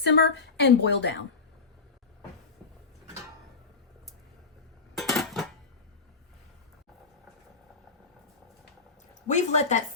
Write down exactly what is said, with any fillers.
simmer and boil down. We've let that